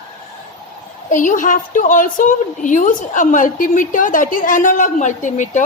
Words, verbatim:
You have to also use a multimeter, that is analog multimeter.